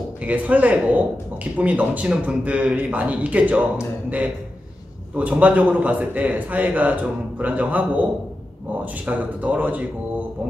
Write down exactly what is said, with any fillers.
되게 설레고 뭐 기쁨이 넘치는 분들이 많이 있겠죠. 네. 근데 또 전반적으로 봤을 때 사회가 좀 불안정하고 뭐 주식 가격도 떨어지고